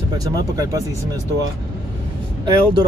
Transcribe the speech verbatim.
Pēc tam atpakaļ paskatīsimies to Eldorado